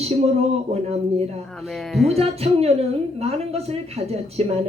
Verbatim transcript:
심으로 원합니다. 아멘. 부자 청년은 많은 것을 가졌지만